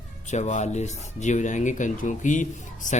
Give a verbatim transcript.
चवालीस, ये हो जाएंगे कंचों की